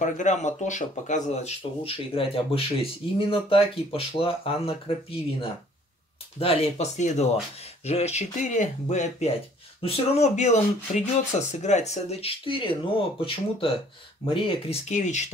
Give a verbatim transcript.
программа Тоша показывает, что лучше играть а бэ шесть. Именно так и пошла Анна Крапивина. Далее последовало же эс четыре, бэ пять. Но все равно белым придется сыграть цэ дэ четыре, но почему-то Мария Крискевич